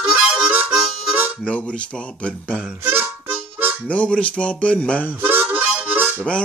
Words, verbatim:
Nobody's fault but mine. Nobody's fault but mine. About